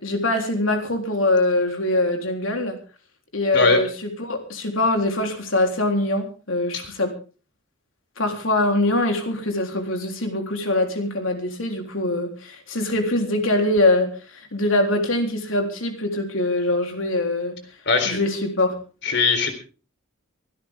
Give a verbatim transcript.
j'ai pas assez de macro pour euh, jouer euh, jungle. Et euh, Ouais. support, support, des fois, je trouve ça assez ennuyant. Euh, je trouve ça parfois ennuyant et je trouve que ça se repose aussi beaucoup sur la team comme A D C. Du coup, euh, ce serait plus décalé euh, de la botlane qui serait opti plutôt que genre jouer, euh, Ouais, je jouer suis, support. je suis, je suis